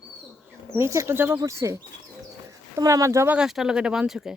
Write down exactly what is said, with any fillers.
নিচে একটা জবা ফুটছে, তোমরা আমার জবা গাছটার লগে এটা বাঁধছো কে?